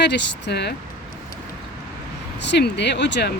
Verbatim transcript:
karıştı. Şimdi ocağımızı